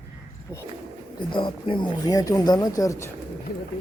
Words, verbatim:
ਜਿੱਦਾਂ ਆਪਣੀ ਮੂਵੀਆਂ 'ਚ ਹੁੰਦਾ ਨਾ ਚਰਚ